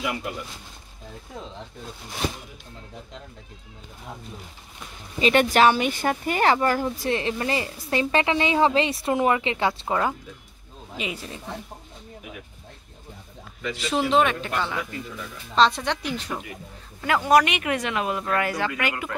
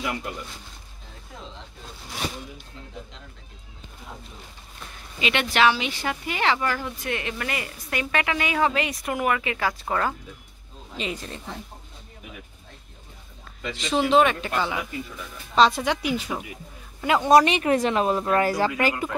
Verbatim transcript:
জাম colour. এটা জামের সাথে আবার হচ্ছে মানে সেম প্যাটার্নেই হবে, স্টোন ওয়ার্কের কাজ করা। এই যে দেখুন সুন্দর একটা কালার, পাঁচ হাজার তিনশো, মানে অনেক রিজনেবল প্রাইস। আপনারা একটু